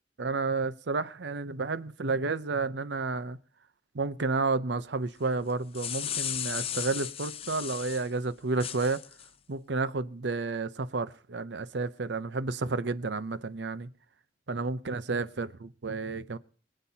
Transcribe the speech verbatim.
انا الصراحه يعني أنا بحب في الاجازه ان انا ممكن اقعد مع اصحابي شويه، برضه ممكن استغل الفرصه لو هي اجازه طويله شويه. ممكن اخد آه، سفر، يعني اسافر. انا بحب السفر جدا عامه يعني. فانا ممكن اسافر وكمان